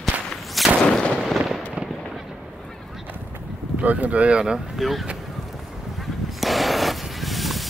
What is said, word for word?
Gleich hinterher, ne? Jo.